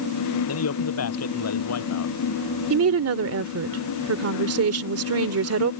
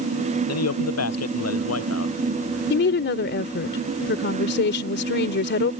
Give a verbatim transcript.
Then he opened the basket and let his wife out. He made another effort. Her conversation with strangers had opened